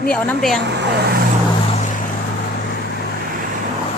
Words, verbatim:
นี่เอาน้ำแดง